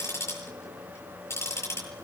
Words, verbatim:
(no speech)